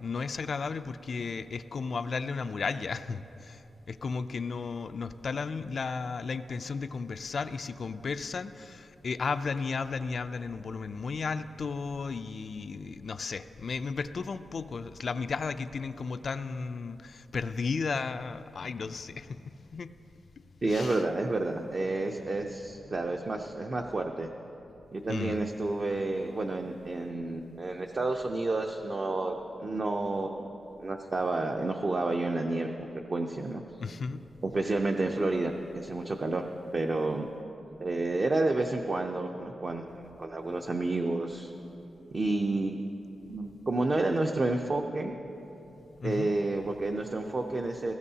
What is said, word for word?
no es agradable porque es como hablarle a una muralla. Es como que no, no está la, la, la intención de conversar, y si conversan, eh, hablan y hablan y hablan en un volumen muy alto y no sé, me, me perturba un poco la mirada que tienen como tan perdida, ay, no sé. Sí, es verdad, es verdad, es, es claro, es más, es más fuerte. Yo también mm. estuve, bueno, en, en, en Estados Unidos no, no, no estaba, no jugaba yo en la nieve con frecuencia, ¿no? Uh-huh. Especialmente en Florida, que hace mucho calor, pero eh, era de vez en cuando, ¿no? Con, con algunos amigos, y como no era nuestro enfoque, uh-huh. eh, porque nuestro enfoque en ese,